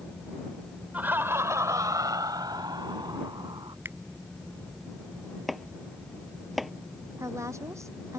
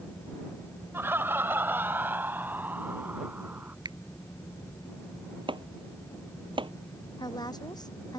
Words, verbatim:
Oh, Lazarus, I